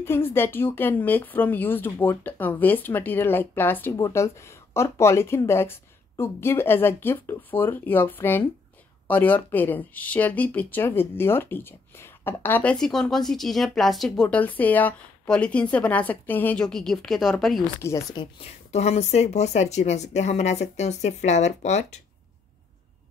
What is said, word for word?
things that you can make from used bot uh, waste material like plastic bottles or polythene bags to give as a gift for your friend और your parents. Share the picture with your teacher. अब आप ऐसी कौन कौन सी चीज़ें plastic बोतल से या पॉलीथीन से बना सकते हैं जो कि गिफ्ट के तौर पर यूज़ की जा सकें. तो हम उससे बहुत सारी चीज़ें बना सकते हैं. हम बना सकते हैं उससे फ्लावर पॉट,